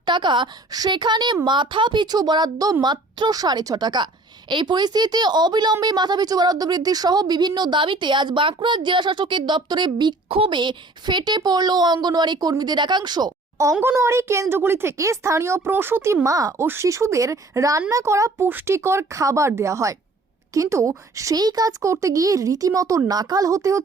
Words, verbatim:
টাকা, সেখানে মাথা পিছু বরাদ্দ মাত্র সাড়ে ছ টাকা। এই পরিস্থিতিতে অবিলম্বে মাথাপিছু বরাদ্দ বৃদ্ধি সহ বিভিন্ন দাবিতে আজ বাঁকুড়া জেলা শাসকের দপ্তরে বিক্ষোভে ফেটে পড়ল অঙ্গনওয়াড়ি কর্মীদের একাংশ। অঙ্গনওয়াড়ি কেন্দ্রগুলি থেকে স্থানীয় প্রসূতি মা ও শিশুদের রান্না করা পুষ্টিকর খাবার দেওয়া হয়, কিন্তু সেই কাজ করতে গিয়ে রীতিমতো নাকাল হতে হচ্ছে